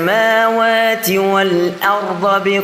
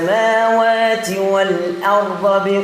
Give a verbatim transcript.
السماوات والأرض